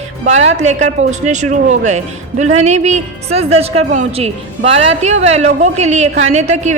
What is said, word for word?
बारात लेकर पहुंचने शुरू हो गए। दुल्हनें भी सज धज कर पहुंची। बारातियों व लोगों के लिए खाने तक की